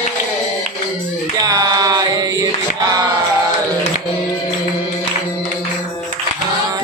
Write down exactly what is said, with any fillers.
जय विशाल।